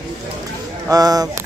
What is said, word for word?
Uh,